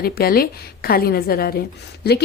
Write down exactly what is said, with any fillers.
प्याले खाली नजर आ रहे हैं। लेकिन